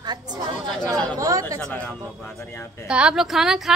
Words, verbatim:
अच्छा, बहुत अच्छा लगा हम लोग आकर यहाँ पे। तो आप लोग खाना खा